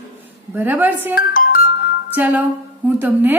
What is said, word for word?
બરાબર છે? ચલો હું તમને